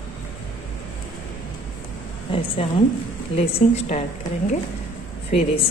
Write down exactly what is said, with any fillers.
ऐसे हम lacing start करेंगे। फिर इस